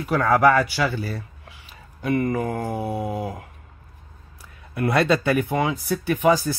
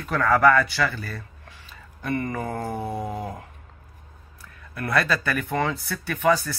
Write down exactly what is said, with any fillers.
لكم على بعد شغله، انه انه هيدا التليفون ستة فاصلة